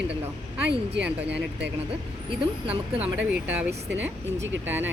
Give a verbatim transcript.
ഉണ്ടല്ലോ, ആ ഇഞ്ചിയാണ് കേട്ടോ ഞാൻ എടുത്തേക്കണത്. ഇതും നമുക്ക് നമ്മുടെ വീട്ടാവശ്യത്തിന് ഇഞ്ചി കിട്ടാനായിട്ട്